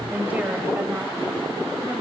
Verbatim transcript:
in here and not